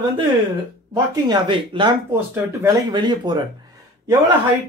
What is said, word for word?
வந்து வாக்கிங் அவே lamp post விட்டு விலகி வெளியே போறார். எவ்வளவு ஹைட்